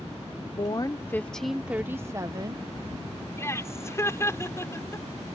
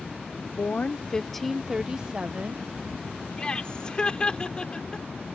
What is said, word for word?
Born fifteen thirty-seven. Yes.